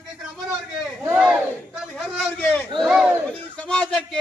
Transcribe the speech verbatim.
ರಮಣ ಅವರಿಗೆ, ಹರಿಹರ ಅವರಿಗೆ, ಸಮಾಜಕ್ಕೆ